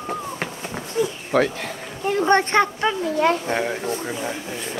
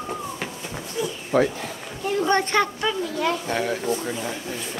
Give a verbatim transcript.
はい。ケルゴチャップ見え。えー、動くね。